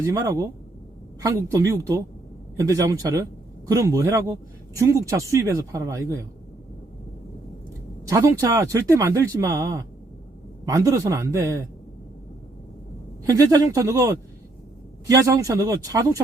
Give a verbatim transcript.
하지 말라고? 한국도 미국도 현대자동차를? 그럼 뭐 해라고? 중국차 수입해서 팔아라 이거예요. 자동차 절대 만들지 마. 만들어서는 안 돼. 현대자동차 너거 기아자동차 너거 자동차